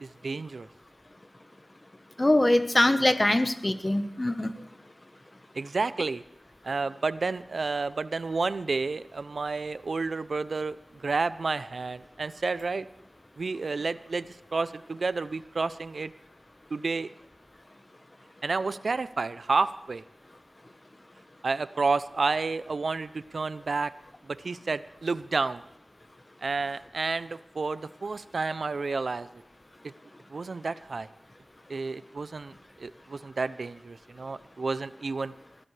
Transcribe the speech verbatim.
is dangerous. Oh, it sounds like I'm speaking. Mhm. Exactly. Uh, but then, uh, but then one day, uh, my older brother grabbed my hand and said, "Right, we uh, let let's just cross it together. We crossing it today." And I was terrified. Halfway I, across, I uh, wanted to turn back, but he said, "Look down." Uh, and for the first time, I realized it. It it wasn't that high. It, it wasn't. It wasn't that dangerous. You know, it wasn't even